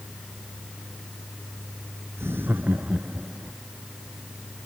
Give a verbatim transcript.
(no speech)